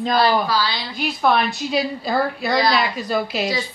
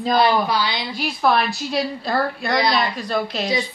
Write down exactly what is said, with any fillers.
No, I'm fine. She's fine. She didn't. Her her yeah. neck is okay. Just